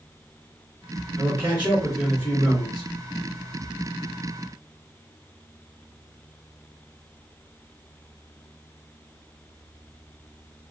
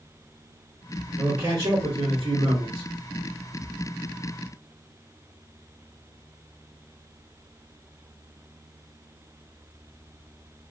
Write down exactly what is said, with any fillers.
I will catch up with you in a few moments.